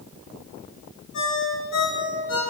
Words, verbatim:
(no speech)